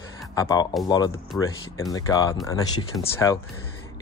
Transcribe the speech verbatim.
about a lot of the brick in the garden, and as you can tell,